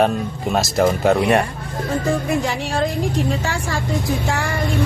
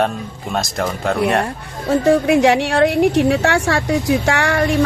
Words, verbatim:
tunas daun barunya. Ya. Untuk Rinjani Ori ini di Nuta satu juta lima ratus ribu.